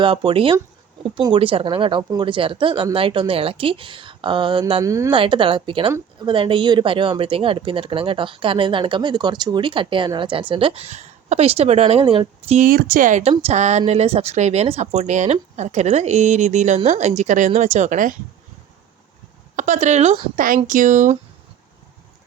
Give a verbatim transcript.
പൊടിയും ഉപ്പും കൂടി ചേർക്കണം കേട്ടോ. ഉപ്പും കൂടി ചേർത്ത് നന്നായിട്ടൊന്ന് ഇളക്കി നന്നായിട്ട് തിളപ്പിക്കണം. അപ്പോൾ വേണ്ട ഈ ഒരു പരുവാകുമ്പോഴത്തേക്കും അടുപ്പിൽ നിന്ന് എടുക്കണം കേട്ടോ. കാരണം ഇത് തണുക്കുമ്പോൾ ഇത് കുറച്ചുകൂടി കട്ട് ചെയ്യാനുള്ള ചാൻസ് ഉണ്ട്. അപ്പോൾ ഇഷ്ടപ്പെടുവാണെങ്കിൽ നിങ്ങൾ തീർച്ചയായിട്ടും ചാനൽ സബ്സ്ക്രൈബ് ചെയ്യാനും സപ്പോർട്ട് ചെയ്യാനും മറക്കരുത്. ഈ രീതിയിലൊന്ന് ഇഞ്ചിക്കറി ഒന്ന് വെച്ച് നോക്കണേ. അപ്പോൾ അത്രയേ ഉള്ളൂ. Thank you.